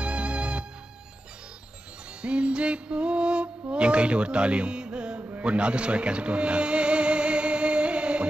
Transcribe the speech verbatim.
என் கையில ஒரு தாலியும் ஒரு நாதஸ்வர கேசட்டும் இருந்தா